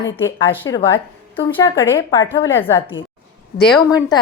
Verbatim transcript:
आणि ते आशीर्वाद तुमच्याकडे पाठवले जातील। देव म्हणतात